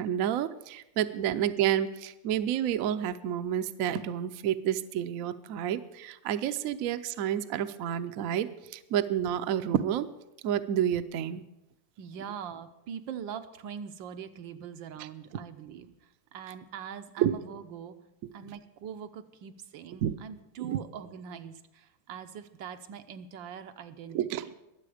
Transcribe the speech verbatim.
handle. But then again, maybe we all have moments that don't fit the stereotype. I guess zodiac signs are a fun guide, but not a rule. What do you think? Yeah, people love throwing zodiac labels around, I believe. And as I'm a Virgo, and my coworker keeps saying I'm too organized, as if that's my entire identity.